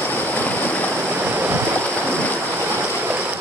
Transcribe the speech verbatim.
(no speech)